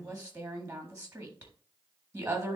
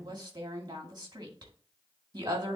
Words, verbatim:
was staring down the street. The other